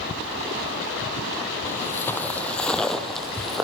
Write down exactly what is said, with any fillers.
(no speech)